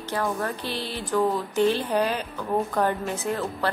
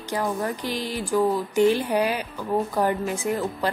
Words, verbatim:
क्या होगा कि जो तेल है वो कर्ड में से ऊपर